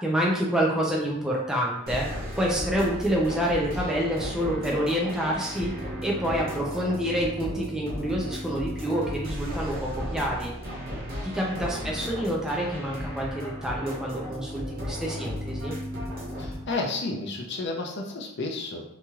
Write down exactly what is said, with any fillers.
che manchi qualcosa di importante, può essere utile usare le tabelle solo per orientarsi e poi approfondire i punti che incuriosiscono di più o che risultano poco chiari. Ti capita spesso di notare che manca qualche dettaglio quando consulti queste sintesi? Eh sì, mi succede abbastanza spesso.